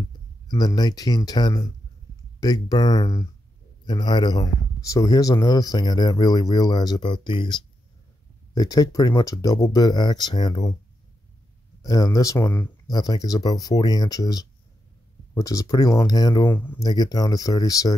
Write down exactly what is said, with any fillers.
and the nineteen ten Big Burn in Idaho. So here's another thing I didn't really realize about these. They take pretty much a double bit axe handle, and this one I think is about forty inches, which is a pretty long handle. They get down to thirty-six.